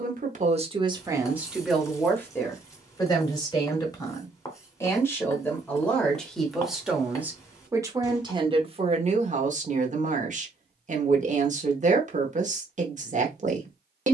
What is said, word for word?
and proposed to his friends to build a wharf there for them to stand upon, and showed them a large heap of stones which were intended for a new house near the marsh, and would answer their purpose exactly.